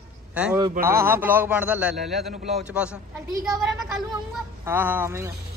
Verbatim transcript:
है हाँ हाँ ब्लॉग बनता ले ले लिया तेन ब्लॉग च बस ठीक है मैं कल आऊंगा हाँ हाँ मैं